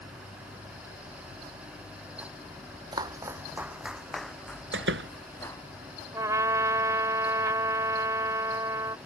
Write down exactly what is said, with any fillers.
(no speech)